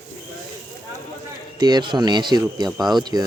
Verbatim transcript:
તેરસો ને એંસી રૂપિયા ભાવ થયો.